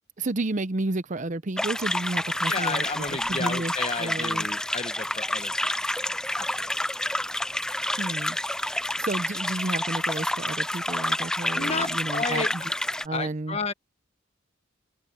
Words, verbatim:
So do you make music for other people? So do you have a Yeah, company I I'm like, gonna to yeah, I do would say I do this or I do that for other people. Hmm. So do do you have to make a list for other people, like, okay, Not you know, I quite. I on try